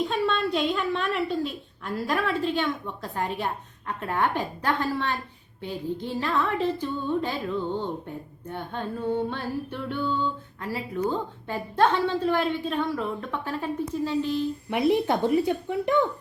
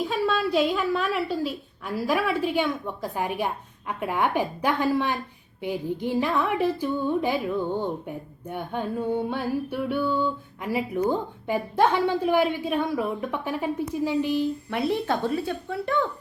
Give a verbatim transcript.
హనుమాన్ జై హనుమాన్ అంటుంది. అందరం అటు తిరిగాము ఒక్కసారిగా. అక్కడ పెద్ద హనుమాన్, పెరిగినాడు చూడరు పెద్ద హనుమంతుడు అన్నట్లు పెద్ద హనుమంతుల వారి విగ్రహం రోడ్డు పక్కన కనిపించిందండి. మళ్ళీ కబుర్లు చెప్పుకుంటూ